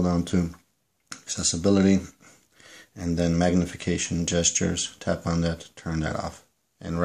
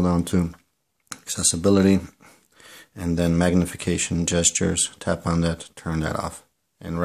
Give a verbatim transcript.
down to accessibility, and then magnification gestures. Tap on that, turn that off. And